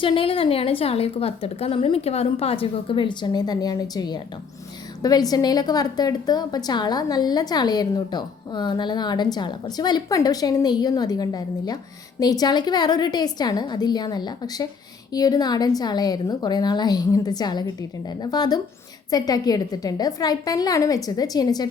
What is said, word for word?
വെളിച്ചെണ്ണയിൽ തന്നെയാണ് ചാളയൊക്കെ വറുത്തെടുക്കുക. നമ്മൾ മിക്കവാറും പാചകമൊക്കെ വെളിച്ചെണ്ണയിൽ തന്നെയാണ് ചെയ്യുക കേട്ടോ. അപ്പോൾ വെളിച്ചെണ്ണയിലൊക്കെ വറുത്തെടുത്ത് അപ്പോൾ ചാള നല്ല ചാളയായിരുന്നു കേട്ടോ, നല്ല നാടൻ ചാള. കുറച്ച് വലിപ്പമുണ്ട്, പക്ഷേ അതിന് നെയ്യൊന്നും അധികം ഉണ്ടായിരുന്നില്ല. നെയ്ച്ചാളയ്ക്ക് വേറൊരു ടേസ്റ്റാണ്, അതില്ല എന്നല്ല. പക്ഷേ ഈ ഒരു നാടൻ ചാളയായിരുന്നു, കുറേ നാളായി ഇങ്ങനത്തെ ചാള കിട്ടിയിട്ടുണ്ടായിരുന്നു. അപ്പോൾ അതും സെറ്റാക്കി എടുത്തിട്ടുണ്ട്. ഫ്രൈ പാനിലാണ് വെച്ചത്. ചീനച്ചട്ടി